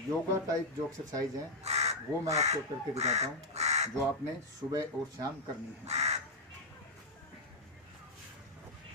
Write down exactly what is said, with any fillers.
Yoga type जो exercise है वो मैं आपको करके दिखाता हूँ, जो आपने सुबह और शाम करनी है।